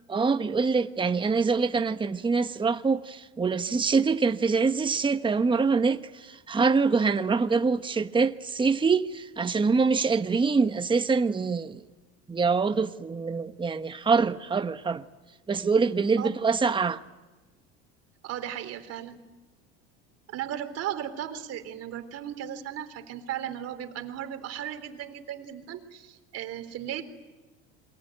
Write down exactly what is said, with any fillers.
اه بيقول لك يعني، انا عايزه اقول لك انا كان في ناس راحوا ولابسين شتوي، كان في عز الشتاء هم راحوا هناك، حر جهنم، راحوا جابوا تيشرتات صيفي عشان هم مش قادرين اساسا ي- يقعدوا في من يعني حر حر حر. بس بيقول لك بالليل اه بتبقى ساقعه. اه دي حقيقة فعلا. انا جربتها جربتها بس يعني جربتها من كذا سنة، فكان فعلا اللي هو بيبقى النهار بيبقى حر جدا جدا جدا. آه، في الليل